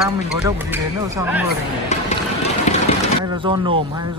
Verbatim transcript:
Mình có động gì đến đâu sao nó mờ thành này? Hay là do nồm hay là do